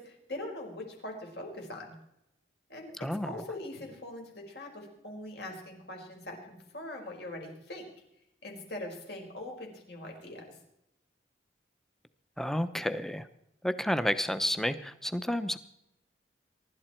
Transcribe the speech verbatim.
they don't know which part to focus on. And it's Oh, also easy to fall into the trap of only asking questions that confirm what you already think instead of staying open to new ideas. okay. That kind of makes sense to me. Sometimes